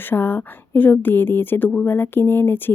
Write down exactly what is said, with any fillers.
শসা এসব দিয়ে দিয়েছে। দুপুরবেলা কিনে এনেছিল।